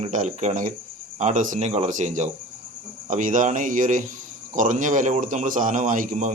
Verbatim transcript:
ഇട്ട് അലക്കുകയാണെങ്കിൽ ആ ഡ്രസ്സിൻ്റെയും colour change ആവും. അപ്പോൾ ഇതാണ് ഈ ഒരു കുറഞ്ഞ വില കൊടുത്ത് നമ്മൾ സാധനം വാങ്ങിക്കുമ്പോൾ